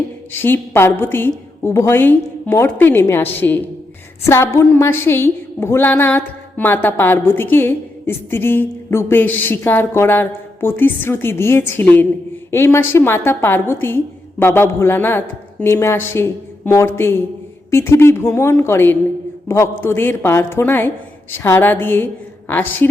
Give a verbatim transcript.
শিব পার্বতী উভয়েই মর্তে নেমে আসে। শ্রাবণ মাসেই ভোলানাথ মাতা পার্বতীকে স্ত্রী রূপে স্বীকার করার প্রতিশ্রুতি দিয়েছিলেন। এই মাসে মাতা পার্বতী বাবা ভোলানাথ নেমে আসে মর্তে, পৃথিবী ভ্রমণ করেন। ভক্তদের প্রার্থনায় সাড়া দিয়ে আশীর্বাদ